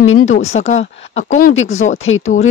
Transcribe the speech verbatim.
min du saka akong dik zo thei tur